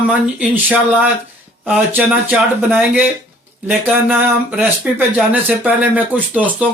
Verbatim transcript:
हम इंशाल्लाह चना चाट बनाएंगे, लेकिन रेसिपी पे जाने से पहले मैं कुछ दोस्तों